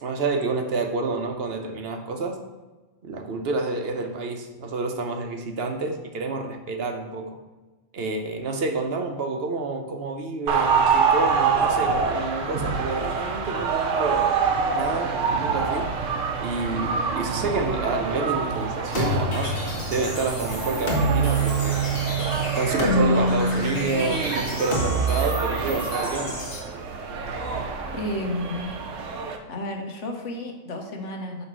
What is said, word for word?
Más allá de que uno esté de acuerdo o no con determinadas cosas, la cultura es, de- es del país. Nosotros estamos de visitantes y queremos respetar un poco. Eh, no sé, contame un poco cómo, cómo viven, qué comen, no sé, contame cosas, porque realmente no conozco nada, nunca fui. Y, y sí sé que a nivel de industrialización, además, debe estar hasta mejor que Argentina, porque están súper cerca de Estados Unidos, están súper desarrollados, pero quiero saber qué onda. Em, a ver, yo fui dos semanas,